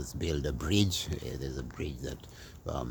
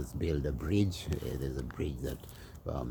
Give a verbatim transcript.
Let's build a bridge. There's a bridge that um,